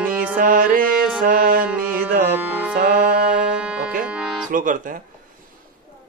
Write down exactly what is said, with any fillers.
नि सा रे सा नि द सा। ओके, स्लो करते हैं।